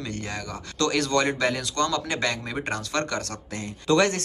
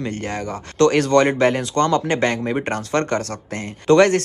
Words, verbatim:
मिल जाएगा। तो इस वॉलेट बैलेंस को हम अपने बैंक में भी ट्रांसफर कर सकते हैं। तो गाइस